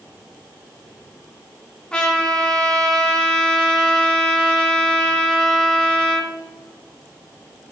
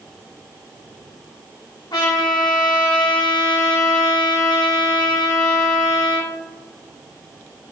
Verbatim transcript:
(no speech)